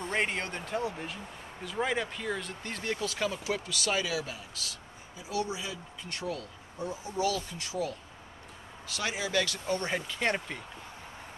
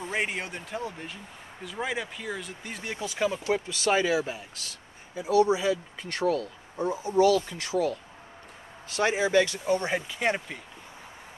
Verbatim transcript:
radio than television is right up here is that these vehicles come equipped with side airbags and overhead control, or roll control. Side airbags and overhead canopy.